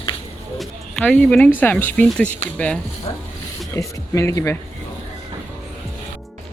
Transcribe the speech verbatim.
Ay bu ne güzelmiş. Vintage gibi. Eskitmeli gibi.